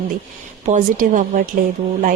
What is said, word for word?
Positive అవ్వట్లేదు.